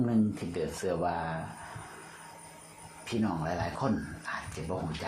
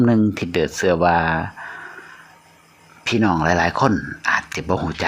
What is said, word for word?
หนึ่งที่เกิดเชื่อว่าพี่น้องหลายๆคนอาจจะบ่ฮู้จัก